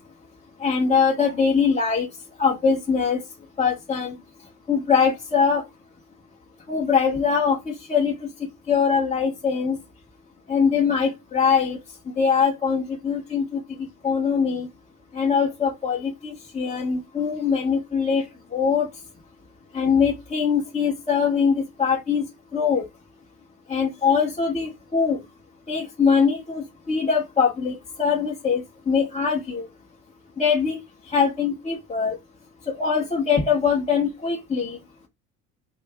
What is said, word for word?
and uh, the daily lives a business person who bribes a who bribes a officially to secure a license, and they might bribes they are contributing to the economy, and also a politician who manipulate votes and may think he is serving his party's growth, and also the who takes money to speed up public services may argue that the helping people so also get a work done quickly,